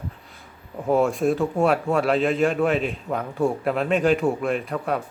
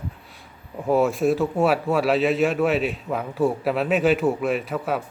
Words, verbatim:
โอ้โหซื้อทุกงวดงวดละเยอะๆด้วยดิหวังถูกแต่มันไม่เคยถูกเลยเท่ากับ